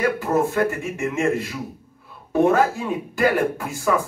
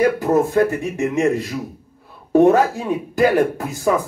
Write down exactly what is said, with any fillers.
Les prophètes du dernier jour aura une telle puissance